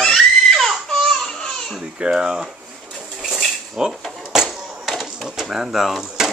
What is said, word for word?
Silly girl. Oh, oh, man down.